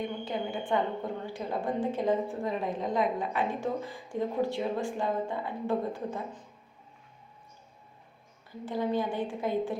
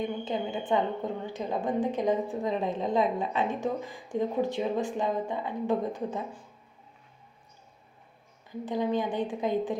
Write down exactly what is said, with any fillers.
मी camera चालू करूनच ठेवला. बंद केला तर तो रडायला लागला आणि तो तिथे खुर्चीवर बसला होता आणि बघत होता. आणि त्याला मी आता इथं काहीतरी